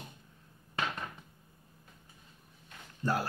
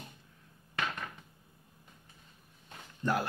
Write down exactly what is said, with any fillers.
Dalla.